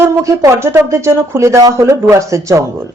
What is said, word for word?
মুখে পর্যটকদের জন্য খুলে দেওয়া হলো ডুয়ার্সের জঙ্গল।